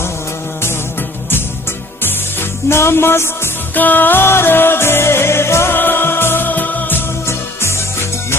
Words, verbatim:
ನಮಸ್ಕಾರ ದೇವಾ